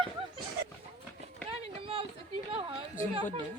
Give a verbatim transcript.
Galing na mouse at iba ha. Zoom ko doon.